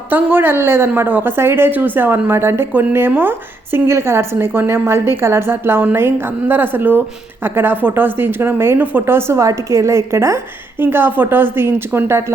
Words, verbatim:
మొత్తం కూడా వెళ్ళలేదన్నమాట, ఒక సైడే చూసామన్నమాట. అంటే కొన్నేమో సింగిల్ కలర్స్ ఉన్నాయి, కొన్నేమో మల్టీ కలర్స్ అట్లా ఉన్నాయి. ఇంక అందరు అసలు అక్కడ ఫొటోస్ తీయించుకున్నాం. మెయిన్ ఫొటోస్ వాటికి వెళ్ళే ఇక్కడ ఇంకా ఫొటోస్ తీయించుకుంటే అట్లా